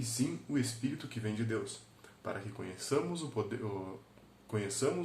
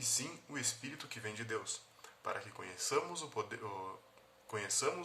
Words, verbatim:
e sim o Espírito que vem de Deus, para que conheçamos o poder, o, conheçamos